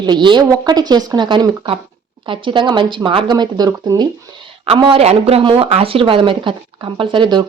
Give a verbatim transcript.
ఏ ఒక్కటి చేసుకున్నా కానీ మీకు ఖచ్చితంగా మంచి మార్గం అయితే దొరుకుతుంది. అమ్మవారి అనుగ్రహము ఆశీర్వాదం అయితే కంపల్సరీ దొరుకుతుంది.